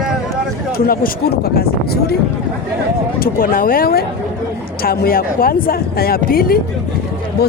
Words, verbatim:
Tunakushukuru kwa kazi nzuri, tuko na wewe tamu ya kwanza na ya pili.